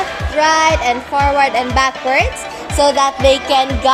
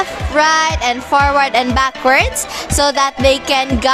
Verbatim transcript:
right and forward and backwards so that they can